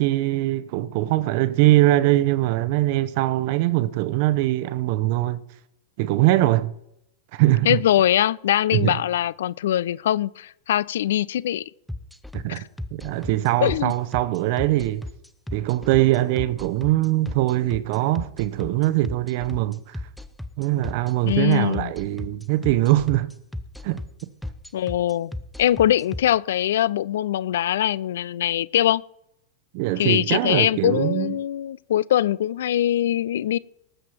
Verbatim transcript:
chia cũng cũng không phải là chia ra đi, nhưng mà mấy anh em sau lấy cái phần thưởng nó đi ăn mừng thôi, thì cũng hết rồi. Hết rồi á, đang định bảo là còn thừa gì không, khao chị đi chứ nị. Dạ, thì sau sau sau bữa đấy thì thì công ty anh em cũng thôi, thì có tiền thưởng đó thì thôi đi ăn mừng. Nên là ăn mừng thế nào Ừ. lại hết tiền luôn. Ồ, em có định theo cái ờ, bộ môn bóng đá này này, này tiếp không? Dạ, Thì thì chị chắc thấy là em cũng kiểu cuối tuần cũng hay đi